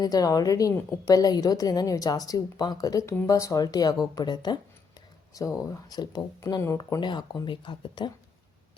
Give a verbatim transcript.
ಇದರಲ್ಲಿ ಆಲ್ರೆಡಿ ಉಪ್ಪೆಲ್ಲ ಇರೋದ್ರಿಂದ ನೀವು ಜಾಸ್ತಿ ಉಪ್ಪು ಹಾಕಿದ್ರೆ ತುಂಬ ಸಾಲ್ಟಿ ಆಗೋಗ್ಬಿಡುತ್ತೆ. ಸೊ ಸ್ವಲ್ಪ ಉಪ್ಪನ್ನ ನೋಡಿಕೊಂಡೇ ಹಾಕ್ಕೊಬೇಕಾಗುತ್ತೆ.